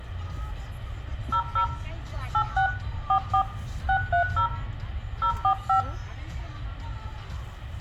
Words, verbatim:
(no speech)